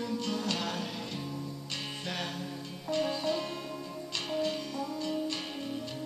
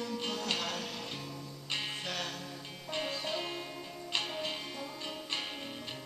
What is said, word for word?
(no speech)